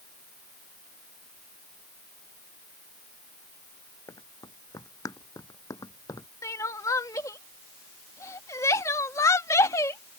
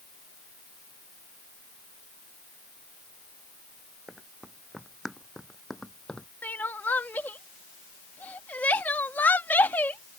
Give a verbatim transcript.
They don't love me. They don't love me.